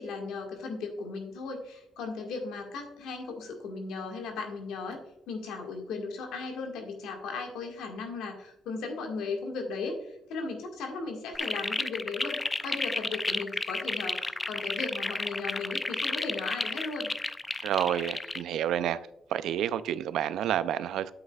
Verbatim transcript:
là nhờ cái phần việc của mình thôi. Còn cái việc mà các hai anh cộng sự của mình nhờ hay là bạn mình nhờ ấy, mình chả ủy quyền được cho ai luôn, tại vì chả có ai có cái khả năng là hướng dẫn mọi người cái công việc đấy ấy. Thế là mình chắc chắn là mình sẽ phải làm cái công việc đấy luôn, coi như là phần việc của mình thì có thể nhờ, còn cái việc mà mọi người nhờ mình ấy, mình không có thể nhờ ai được hết luôn. Rồi, mình hiểu rồi nè. Vậy thì cái câu chuyện của bạn đó là bạn hơi